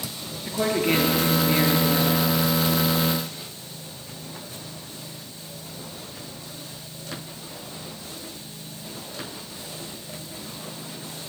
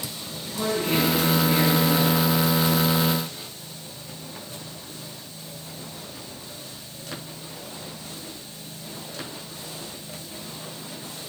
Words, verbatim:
Record again.